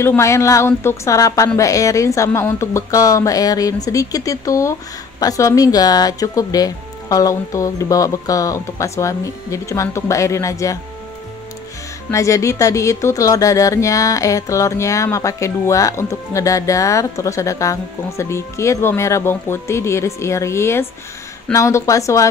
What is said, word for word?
Lumayan lah untuk sarapan Mbak Erin sama untuk bekal Mbak Erin. Sedikit itu Pak suami nggak cukup deh kalau untuk dibawa bekal untuk Pak suami. Jadi cuma untuk Mbak Erin aja. Nah jadi tadi itu telur dadarnya, eh telurnya mah pakai dua untuk ngedadar. Terus ada kangkung sedikit, bawang merah, bawang putih diiris-iris. Nah untuk Pak suami